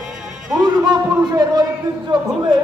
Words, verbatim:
পুরুষ বা পুরুষের ঐতিহ্য ভুলে